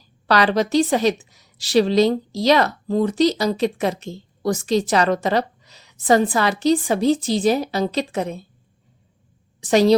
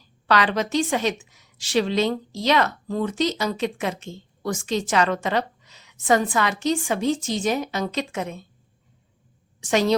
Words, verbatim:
पार्वती सहित शिवलिंग या मूर्ति अंकित करके उसके चारों तरफ संसार की सभी चीजें अंकित करें। संयोग